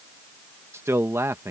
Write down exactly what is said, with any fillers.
Still laughing.